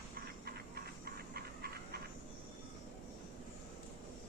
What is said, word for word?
(no speech)